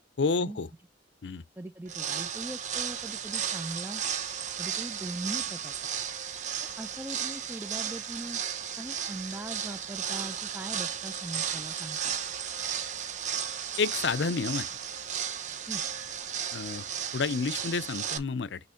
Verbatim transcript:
हो, हो. हं. कधी-कधी तो वाईटही असतो, कधी-कधी चांगला, कधी-कधी दोन्ही प्रकारचा. तर अशा वेळी तुम्ही फीडबॅक देताना काही अंदाज वापरता की काय बघता समोरच्याला सांगताना? एक साधा नियम आहे. हं. अ, थोडा इंग्लिशमध्ये सांगतो आणि मग मराठी.